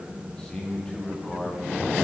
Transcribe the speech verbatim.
seeming to require